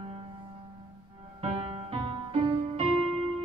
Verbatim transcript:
(no speech)